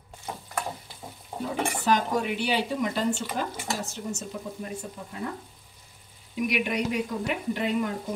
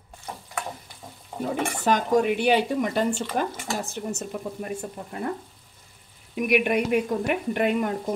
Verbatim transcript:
ನೋಡಿ ಸಾಕು, ರೆಡಿ ಆಯಿತು ಮಟನ್ ಸುಕ್ಕ. ಲಾಸ್ಟಿಗೆ ಒಂದು ಸ್ವಲ್ಪ ಕೊತ್ತಂಬರಿ ಸೊಪ್ಪು ಹಾಕೋಣ. ನಿಮಗೆ ಡ್ರೈ ಬೇಕು ಅಂದರೆ ಡ್ರೈ ಮಾಡ್ಕೊಂಡು